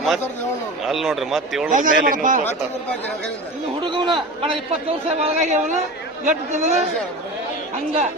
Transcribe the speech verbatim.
ಅಲ್ಲಿ ನೋಡ್ರಿ ಮತ್ತೆ ಏಳು ಮೇಲೆ ಹುಡುಗನ ಇಪ್ಪತ್ತು ವರ್ಷ ಒಳಗಾಗಿ ಅವನ ಎಷ್ಟು ಹಂಗ